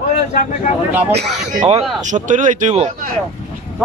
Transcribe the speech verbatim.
সত্তর যাইতে হইব।